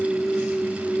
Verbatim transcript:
(no speech)